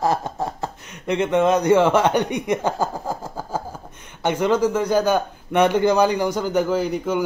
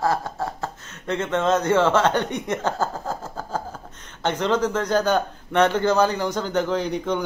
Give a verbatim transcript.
Nagkatawa si Mamaling. Ang sulot ito siya na nahadlok si Mamaling na unsa may dagoy ni Nicole.